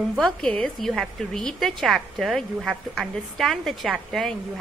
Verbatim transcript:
Homework is you have to read the chapter, you have to understand the chapter, and you have